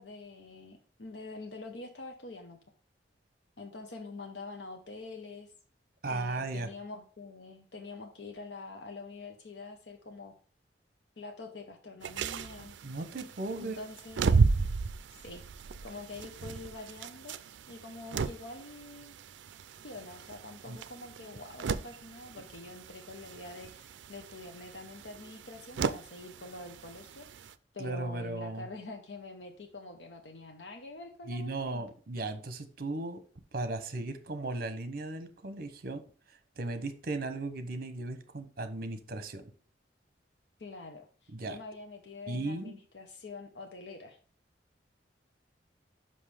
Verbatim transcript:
de, de, de lo que yo estaba estudiando, po. Entonces nos mandaban a hoteles, Ah, eh, ya. teníamos que, teníamos que ir a la, a la universidad a hacer como platos de gastronomía. No te puedo creer. Entonces, sí, como que ahí fue ir variando y como que igual piola, o sea, tampoco como que wow, no pasa nada, porque yo entré con la idea de, de estudiar netamente administración para seguir con lo del colegio, Claro, pero en la pero... carrera que me metí como que no tenía nada que ver con Y administración. no, ya, entonces tú, para seguir como la línea del colegio, te metiste en algo que tiene que ver con administración. Claro, yo me Ya. había metido en Y, administración hotelera.